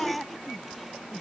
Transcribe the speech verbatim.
(no speech)